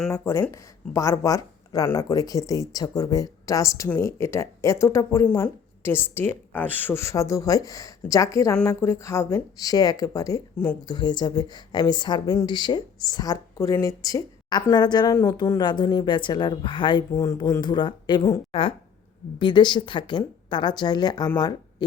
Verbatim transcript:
রান্না করেন বারবার রান্না করে খেতে ইচ্ছা করবে। ট্রাস্ট মি, এটা এতটা পরিমাণ টেস্টি আর সুস্বাদু হয়, যাকে রান্না করে খাওয়াবেন সে একেবারে মুগ্ধ হয়ে যাবে। আমি সার্ভিং ডিশে সার্ভ করে নিচ্ছি। আপনারা যারা নতুন রাঁধুনি ব্যাচেলার ভাই বোন বন্ধুরা এবং বিদেশে থাকেন, তারা চাইলে আমার